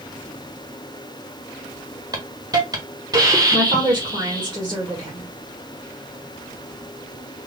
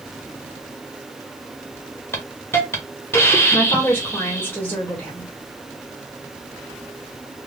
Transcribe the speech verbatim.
My father's clients deserted him.